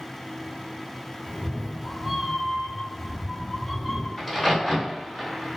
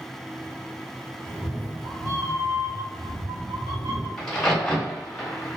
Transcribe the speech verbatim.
(no speech)